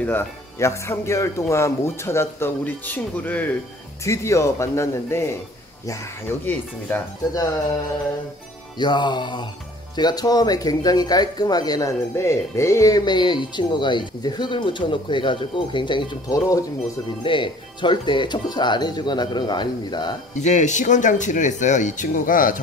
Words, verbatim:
약 삼 개월 동안 못 찾았던 우리 친구를 드디어 만났는데, 야, 여기에 있습니다. 짜잔. 야, 제가 처음에 굉장히 깔끔하게 해놨는데 매일매일 이 친구가 이제 흙을 묻혀놓고 해가지고 굉장히 좀 더러워진 모습인데 절대 청소 잘 안 해주거나 그런 거 아닙니다. 이제 시건장치를 했어요. 이 친구가